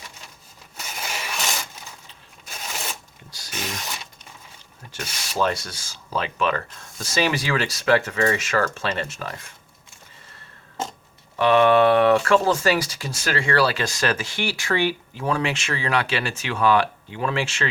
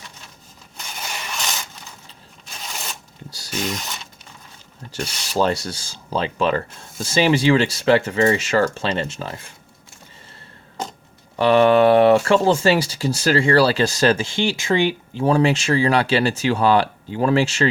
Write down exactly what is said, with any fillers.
You can see it just slices like butter. The same as you would expect a very sharp plain edge knife. Uh, a couple of things to consider here. Like I said, the heat treat, you want to make sure you're not getting it too hot. You want to make sure